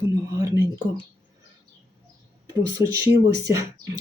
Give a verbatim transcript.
Воно гарненько просочилося.